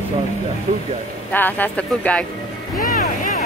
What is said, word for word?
So, yeah, food guy. Ah, that's the food guy. Yeah, yeah.